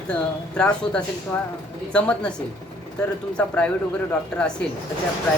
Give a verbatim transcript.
त्रास होत असेल किंवा जमत नसेल तर तुमचा प्रायव्हेट वगैरे डॉक्टर असेल तर त्या प्रायव्हेट